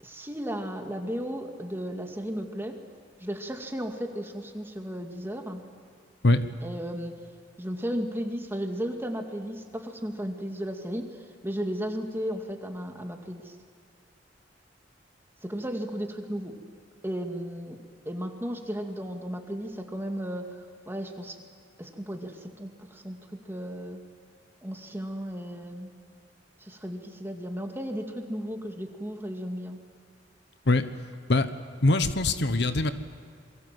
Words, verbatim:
si la, la B O de la série me plaît, je vais rechercher en fait les chansons sur euh, Deezer. Ouais. Et, euh, je vais me faire une playlist, enfin je vais les ajouter à ma playlist, pas forcément faire une playlist de la série, mais je vais les ajouter en fait à ma, à ma playlist. C'est comme ça que je découvre des trucs nouveaux. Et, et maintenant, je dirais que dans, dans ma playlist, il y a quand même, euh, ouais, je pense, est-ce qu'on pourrait dire soixante-dix pour cent de trucs euh, anciens, et ce serait difficile à dire. Mais en tout cas, il y a des trucs nouveaux que je découvre et que j'aime bien. Ouais, bah, moi je pense qu'ils ont regardé ma